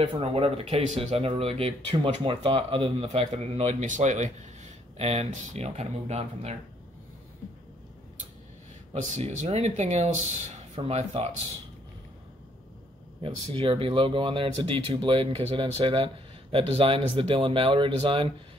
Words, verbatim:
different or whatever the case is. I never really gave too much more thought other than the fact that it annoyed me slightly, and, you know, kind of moved on from there. Let's see, is there anything else for my thoughts? You got the C J R B logo on there. It's a D two blade, in case I didn't say that. That design is the Dylan Mallory design.